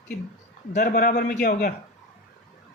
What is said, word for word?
कि दर बराबर में क्या हो गया,